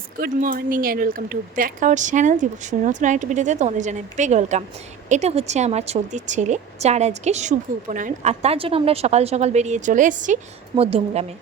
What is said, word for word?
Good morning and welcome to back our channel Dipak নতুন একটা ভিডিওতে তোমাদের জানাই বিগ ওয়েলকাম। এটা হচ্ছে আমার ছোটদির ছেলে, যার আজকে শুভ উপনয়ন, আর তার জন্য আমরা সকাল সকাল বেরিয়ে চলে এসেছি মধ্যমগ্রামে।